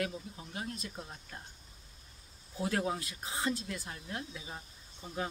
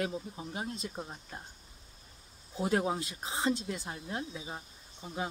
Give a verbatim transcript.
내 몸이 건강해질 것 같다. 고대광실 큰 집에 살면 내가 건강